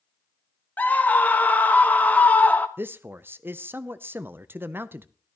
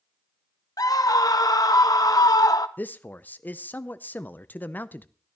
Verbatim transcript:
This force is somewhat similar to the mounted